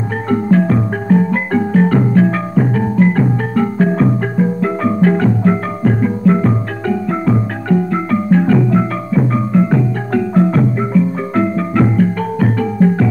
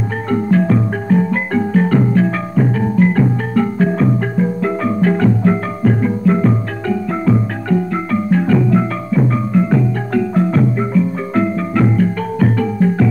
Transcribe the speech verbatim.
(no speech)